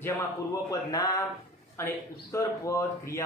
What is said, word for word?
જેમાં પૂર્વપદ નામ અને ઉત્તરપદ ક્રિયા